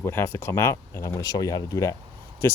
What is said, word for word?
would have to come out, and I'm going to show you how to do that.